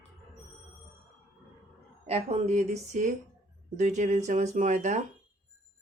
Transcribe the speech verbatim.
এখন দিয়ে দিচ্ছি দুই টেবিল চামচ ময়দা,